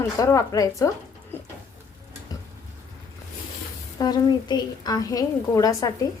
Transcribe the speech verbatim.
नंतर वापरायचं. तर मी ते आहे गोडासाठी